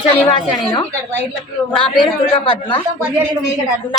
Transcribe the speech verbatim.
నివాసి నేను. నా పేరు దుర్గా పద్మ.